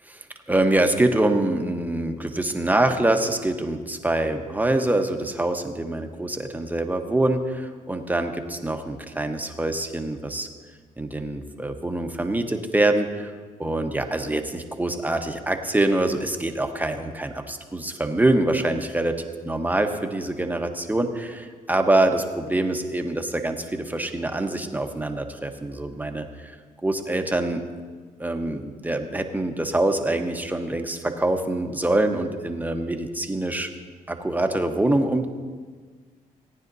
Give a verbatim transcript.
Ähm, ja, es geht um 'n gewissen Nachlass. Es geht um zwei Häuser, also das Haus, in dem meine Großeltern selber wohnen, und dann gibt's noch 'n kleines Häuschen, was in den äh, Wohnungen vermietet werden. Und ja, also jetzt nicht großartig Aktien oder so. Es geht auch kein um kein abstruses Vermögen, wahrscheinlich relativ normal für diese Generation. Aber das Problem ist eben, dass da ganz viele verschiedene Ansichten aufeinandertreffen. So meine Großeltern, ähm, der hätten das Haus eigentlich schon längst verkaufen sollen und in 'ne medizinisch akkuratere Wohnung um